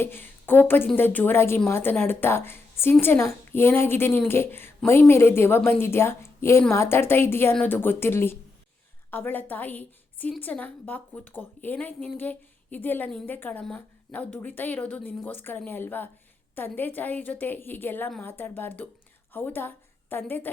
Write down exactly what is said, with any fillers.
ಕೋಪದಿಂದ ಜೋರಾಗಿ ಮಾತನಾಡುತ್ತಾ, ಸಿಂಚನ ಏನಾಗಿದೆ ನಿನಗೆ? ಮೈ ಮೇಲೆ ದೆವ್ವ ಬಂದಿದ್ಯಾ? ಏನು ಮಾತಾಡ್ತಾ ಇದ್ದೀಯಾ ಅನ್ನೋದು ಗೊತ್ತಿರಲಿ. ಅವಳ ತಾಯಿ, ಸಿಂಚನ ಬಾ ಕೂತ್ಕೋ, ಏನಾಯ್ತು ನಿನಗೆ? ಇದೆಲ್ಲ ನಿಂದೆ ಕಣಮ್ಮ, ನಾವು ದುಡಿತಾ ಇರೋದು ನಿನಗೋಸ್ಕರನೇ ಅಲ್ವಾ? ತಂದೆ ತಾಯಿ ಜೊತೆ ಹೀಗೆಲ್ಲ ಮಾತಾಡಬಾರ್ದು. ಹೌದಾ? ತಂದೆ ತಾಯಿ